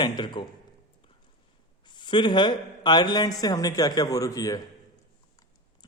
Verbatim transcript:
Centre को। फिर है आयरलैंड से हमने क्या क्या बोरो किया है।